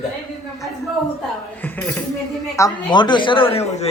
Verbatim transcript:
આમ મોઢું શરૂ રહેવું જોઈએ.